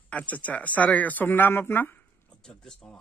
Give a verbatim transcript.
अच्छा अच्छा सर, शुभ नाम अपना? जगदीश पवार।